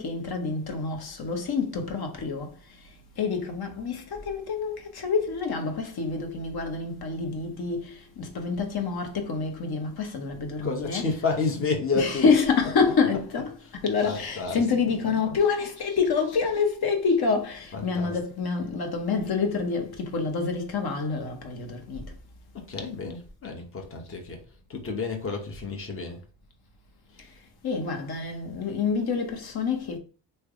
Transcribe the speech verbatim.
entra dentro un osso, lo sento proprio e dico, ma mi state mettendo un cacciavite nella gamba? Questi vedo che mi guardano impalliditi, spaventati a morte, come, come dire, ma questa dovrebbe dormire. Cosa ci fai? Svegliati. Esatto. Allora sento che dicono più anestetico, più anestetico. Mi hanno, dato, mi hanno dato mezzo litro di tipo la dose del cavallo e allora poi io ho dormito. Ok, bene. Beh, l'importante è che tutto è bene quello che finisce bene. E guarda, invidio le persone che